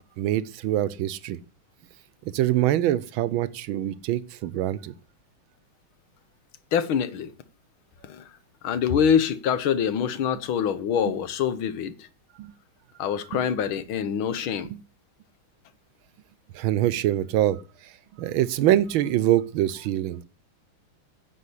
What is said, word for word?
made throughout history. It's a reminder of how much we take for granted. Definitely. And the way she captured the emotional toll of war was so vivid. I was crying by the end, no shame. No shame at all. It's meant to evoke those feelings.